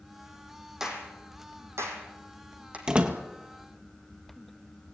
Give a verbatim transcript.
(no speech)